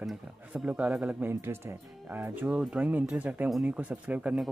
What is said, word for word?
करने का। सब लोग का अलग अलग में इंटरेस्ट है, जो ड्राइंग में इंटरेस्ट रखते हैं उन्हीं को सब्सक्राइब करने को